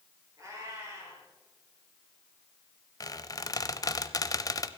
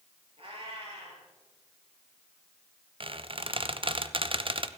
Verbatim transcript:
(no speech)